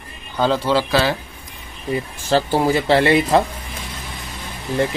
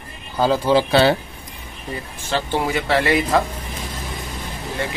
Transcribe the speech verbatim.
हालत हो रखा है। तो ये शक तो मुझे पहले ही था, लेकिन